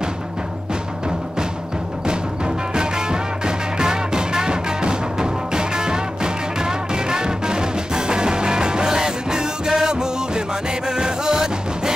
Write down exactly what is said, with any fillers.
Well, as a new girl moved in my neighborhood,